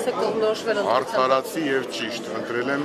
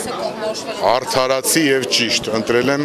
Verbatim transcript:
Արդարացի եւ ճիշտ ընտրել են